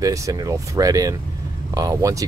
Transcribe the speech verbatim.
this and it'll thread in. Uh, once you